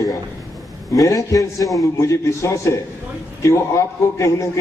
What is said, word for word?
मेरा ख्याल से मुझे विश्वास है कि वो आपको कहीं ना कहीं